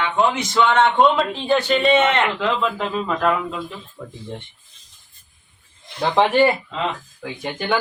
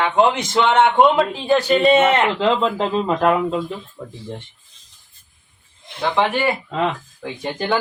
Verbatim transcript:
રાખો વિશ્વાસ રાખો મટી જશે લે પણ તમે મટારણ કરજો મટી જશે બાપાજી હા પૈસા ચેલા